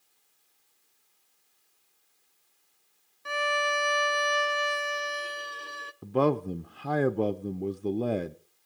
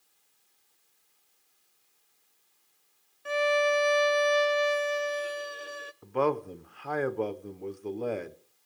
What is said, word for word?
Above them, high above them, was the lead,